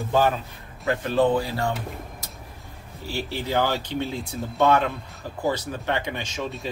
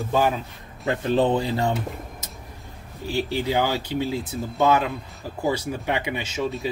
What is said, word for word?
the bottom right below, and um, it, it all accumulates in the bottom. Of course, in the back, and I showed you guys